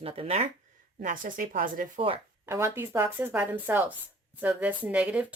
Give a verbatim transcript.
Nothing there. And that's just a positive four. I want these boxes by themselves. So this negative